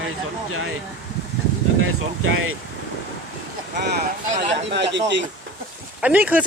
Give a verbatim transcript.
ใครสนใจถ้าใครสนใจถ้าถ้าอยากได้จริงๆอันนี้คือ